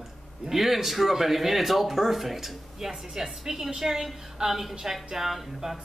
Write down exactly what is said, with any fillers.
Yeah. You didn't screw up anything. It's all perfect. Yes, yes, yes. Speaking of sharing, um, you can check down in the box